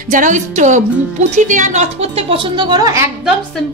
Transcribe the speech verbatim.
যারা ওই পুঁথি দেয়া নথ পড়তে পছন্দ করো, একদম